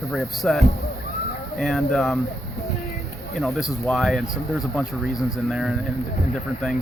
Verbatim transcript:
very upset, and um, you know, this is why, and some, there's a bunch of reasons in there, and, and, and different things.